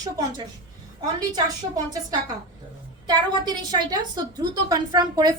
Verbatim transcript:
চারশো পঞ্চাশ অনলি চারশো পঞ্চাশ টাকা তেরো হাতের এই শাড়িটা। সো দ্রুত কনফার্ম করে